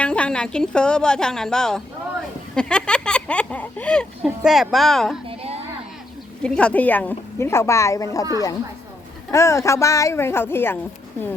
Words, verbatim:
ทางทางนั้นกินเฟอบ่ทางนั้นบ่แซ่บบ่กินข้าวเที่ยงกินข้าวบ่ายเป็นข้าวเที่ยงเออข้าวบ่ายเป็นข้าวเที่ยง